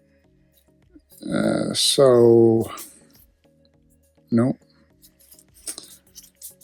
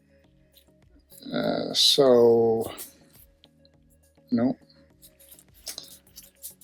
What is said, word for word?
Uh, so, no.